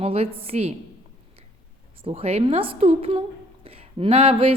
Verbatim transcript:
Молодці. Слухаємо наступну.